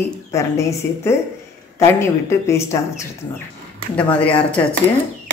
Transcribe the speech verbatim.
பிரண்டையும் சேர்த்து தண்ணி விட்டு பேஸ்ட் அரைச்சி எடுத்துன்னு இந்த மாதிரி அரைச்சாச்சு.